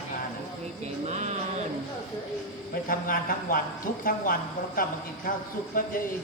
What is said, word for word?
ไปทำงานทั้งวันทุกทั้งวันก็กลับมากินข้าวสุกแป๊บเดียวเอง